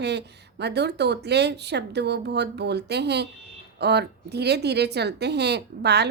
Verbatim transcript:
है। मधुर तोतले शब्द वो बहुत बोलते हैं और धीरे धीरे चलते हैं। बाल